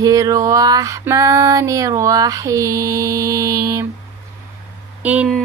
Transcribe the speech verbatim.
Bismillahirrahmanirrahim. In